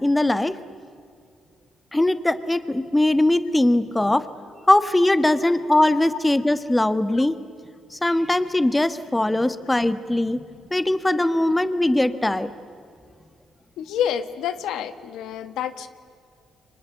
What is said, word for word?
in the life, and it, it made me think of how fear doesn't always chase us loudly. Sometimes it just follows quietly, waiting for the moment we get tired. Yes, that's right. Uh, that